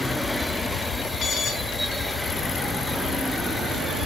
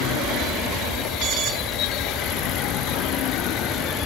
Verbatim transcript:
(no speech)